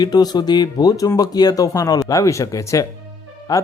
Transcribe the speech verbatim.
Metre સુધી ભૂચુંબકીય તોફાનો લાવી શકે છે।